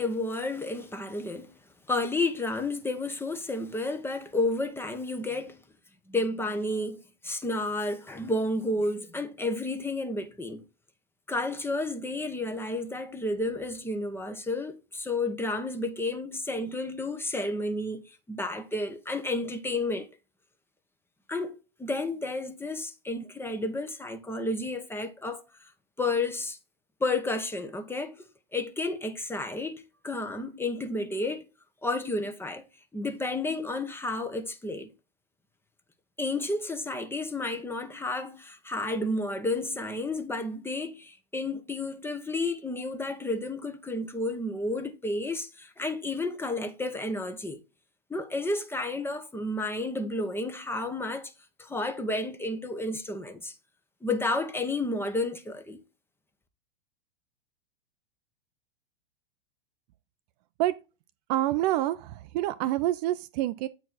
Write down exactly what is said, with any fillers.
evolved in parallel. Early drums, they were so simple, but over time you get timpani, snare, bongos, and everything in between. Cultures, they realized that rhythm is universal, so drums became central to ceremony, battle, and entertainment. And then there's this incredible psychology effect of pers- percussion, okay? It can excite, calm, intimidate, or unify, depending on how it's played. Ancient societies might not have had modern science, but they intuitively knew that rhythm could control mood, pace, and even collective energy. No, it's just kind of mind blowing how much thought went into instruments without any modern theory. But Amna, you know, I was just thinking.